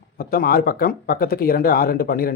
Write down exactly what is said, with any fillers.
மொத்தம் ஆறு பக்கம், பக்கத்துக்கு இரண்டு, ஆறு ரெண்டு பன்னிரெண்டு.